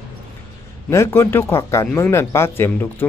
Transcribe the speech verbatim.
ในคนทุกขวักการเมืองนั้นป้าเจียมดุกจุ